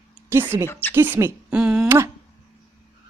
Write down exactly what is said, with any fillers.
Kiss me, kiss me. Mwah.